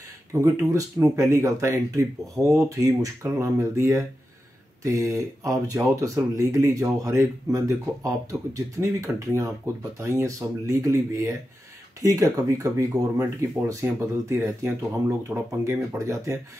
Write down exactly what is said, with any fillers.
क्योंकि टूरिस्ट नूं पहली गल तां एंट्री बहुत ही मुश्किल नाल मिलती है। तो आप जाओ तो सिर्फ लीगली जाओ। हर एक मैं देखो आप तो जितनी भी कंट्रियां आपको बताई हैं सब लीगली वे है। ठीक है, कभी कभी गवर्नमेंट की पॉलिसियां बदलती रहती हैं तो हम लोग थोड़ा पंगे में पड़ जाते हैं,